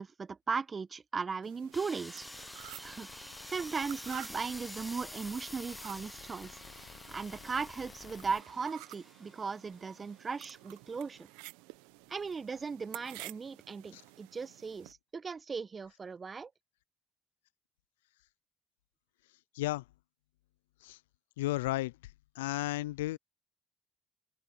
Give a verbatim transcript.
with a package arriving in two days. Sometimes not buying is the more emotionally honest choice. And the cart helps with that honesty because it doesn't rush the closure. I mean, it doesn't demand a neat ending. It just says, you can stay here for a while. Yeah, you're right. And uh,